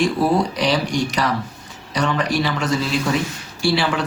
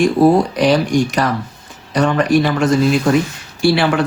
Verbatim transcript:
ও M E কাম। এখন আমরা ই নাম্বারটা যদি নির্ণয় করি, ই নাম্বারটা